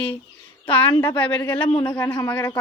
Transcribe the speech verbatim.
তো আন্ডা পাইবার গেলাম মনে করেন আমার